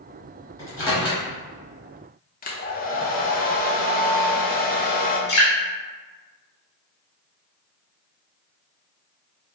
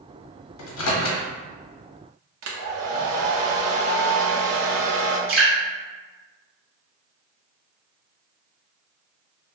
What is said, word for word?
(no speech)